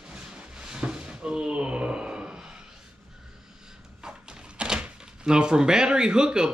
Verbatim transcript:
Oh. Now from battery hookup